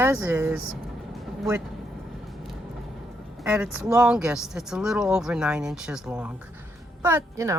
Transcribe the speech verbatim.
says is, with at its longest, it's a little over nine inches long. But, you know,